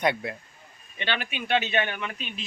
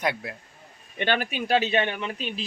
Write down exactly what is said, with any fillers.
থাকবে। এটা আপনি তিনটা ডিজাইনের মানে তিন